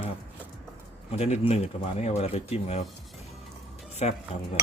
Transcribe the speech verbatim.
นะครับมันจะหนืดๆประมาณนี้เวลาไปจิ้มแล้วแซ่บครับ